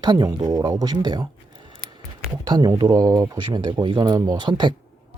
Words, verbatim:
폭탄 용도라고 보시면 돼요. 폭탄 용도로 보시면 되고, 이거는 뭐 선택